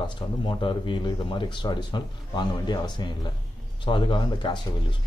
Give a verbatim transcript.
Cost வந்து motor wheel இது மாதிரி எக்ஸ்ட்ரா அடிஷ்னல் வாங்க வேண்டிய அவசியம் இல்லை. ஸோ அதுக்காக இந்த கேஸ் ஸ்டவ் யூஸ்